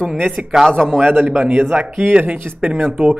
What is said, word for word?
Nesse caso, a moeda libanesa, aqui a gente experimentou